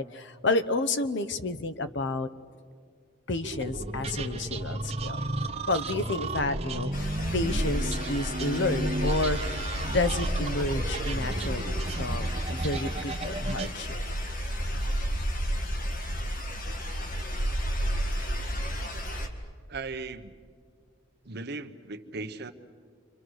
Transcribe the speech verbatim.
Well, it also makes me think about patience as a regional skill. Well, do you think that, you know, patience is learned or does it emerge naturally from the repeated hardship? I believe with patience